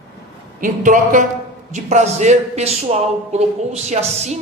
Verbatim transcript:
em troca de prazer pessoal, colocou-se acima